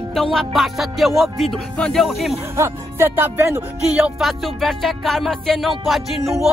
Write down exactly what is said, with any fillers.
Então abaixa teu ouvido quando eu rimo. Cê tá vendo que eu faço verso é karma, cê não pode ir no